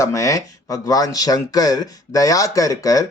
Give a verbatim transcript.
समय भगवान शंकर दया कर कर